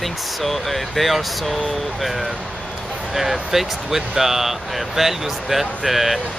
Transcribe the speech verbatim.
think so. Uh, they are so uh, uh, fixed with the uh, values that uh,